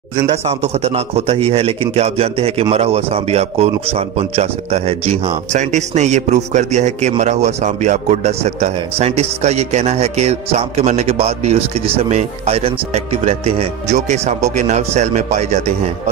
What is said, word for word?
जिंदा सांप तो खतरनाक होता ही है, लेकिन क्या आप जानते हैं कि मरा हुआ सांप भी आपको नुकसान पहुंचा सकता है? जी हाँ, साइंटिस्ट ने ये प्रूफ कर दिया है कि मरा हुआ सांप भी आपको डस सकता है। साइंटिस्ट का ये कहना है कि सांप के मरने के बाद भी उसके जिस्म में आयरन एक्टिव रहते हैं, जो कि सांपों के नर्व सेल में पाए जाते हैं।